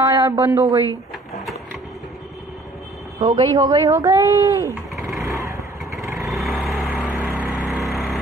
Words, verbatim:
हाँ यार बंद हो गई हो गई हो गई हो गई